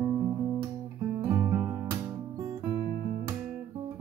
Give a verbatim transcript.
(no speech)